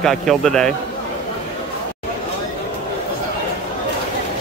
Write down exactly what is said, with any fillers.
got killed today.